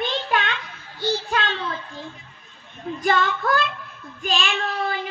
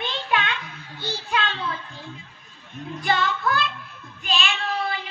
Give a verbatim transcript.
ইচ্ছা মতে যখন যেমন